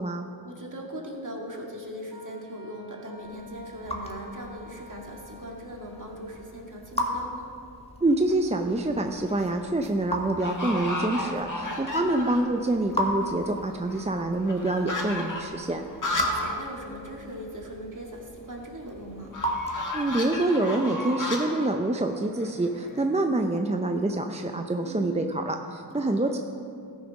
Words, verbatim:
吗？我觉得固定的无手机学习时间挺有用的，但每天坚持两答案这样的仪式感小习惯，真的能帮助实现长期目标吗？嗯，这些小仪式感习惯呀，确实能让目标更容易坚持。那他们帮助建立专注节奏啊，长期下来呢，目标也更容易实现。那有什么真实的例子说明这些小习惯真的有用吗？嗯，比如说有人每天十分钟的无手机自习，但慢慢延长到一个小时啊，最后顺利备考了。那很多